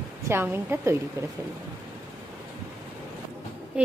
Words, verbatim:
চাউমিনটা তৈরি করে ফেলব।